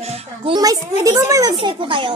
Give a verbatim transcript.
Kung may, di ba may website po kayo?